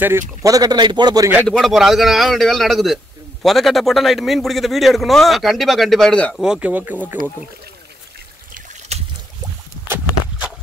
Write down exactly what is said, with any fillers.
சரி புதக்கட்டை நைட் போட போறீங்க? நைட் போட போறோம், அதுக்கான வேண்டிய வேலை நடக்குது. புதக்கட்டை போட்டா நைட் மீன் பிடிக்கிறது வீடியோ எடுக்கணும். கண்டிப்பா கண்டிப்பா எடுங்க. Okay okay okay okay okay